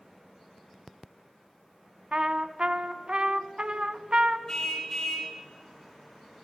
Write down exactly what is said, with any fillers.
(no speech)